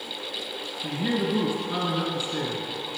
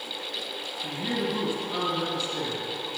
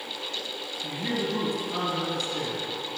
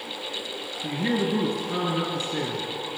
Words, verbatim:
You hear the booth, not necessarily.